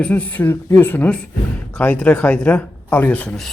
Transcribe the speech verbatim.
Sürüklüyorsunuz. Kaydıra kaydıra alıyorsunuz.